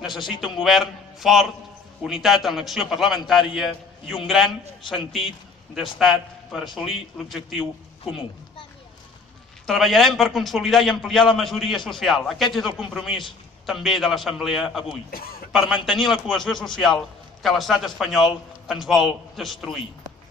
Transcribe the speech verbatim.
Necessita un govern fort, unitat en l'acció parlamentària i un gran sentit d'estat per assolir l'objectiu comú. Treballarem per consolidar i ampliar la majoria social. Aquest és el compromís també de l'Assemblea avui, per mantenir la cohesió social que l'estat espanyol ens vol destruir.